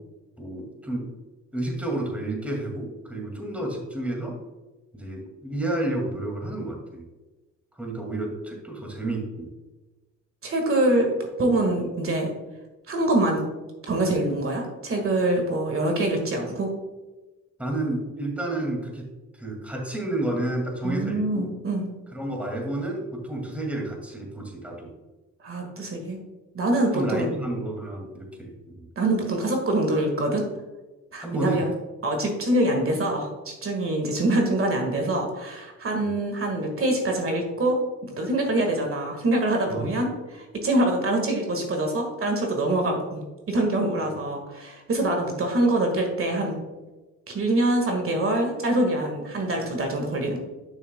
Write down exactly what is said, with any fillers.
뭐 좀 의식적으로 더 읽게 되고 그리고 좀 더 집중해서 이제 이해하려고 노력을 하는 것 같아. 그러니까 오히려 책도 더 재미있고. 책을 보통은 이제 한 권만 정해서 읽는 거야? 책을 뭐 여러 개 읽지 않고? 나는 일단은 그렇게 그 같이 읽는 거는 딱 정해서 음, 읽고 음. 그런 거 말고는 보통 두세 개를 같이 보지 나도. 아, 두세 개? 나는 좀 보통 라이트한 거랑 이렇게. 나는 보통 다섯 권 정도를 읽거든? 한 번에? 왜냐면 어, 집중력이 안 돼서 집중이 이제 중간중간에 안 돼서 한 한 몇 페이지까지만 읽고 또 생각을 해야 되잖아. 생각을 하다 보면 이 책 말고도 다른 책 읽고 싶어져서 다른 책도 넘어가고 이런 경우라서 그래서 나는 보통 한 권 읽을 때 한 길면 삼 개월, 짧으면 한 달, 두 달 정도 걸리는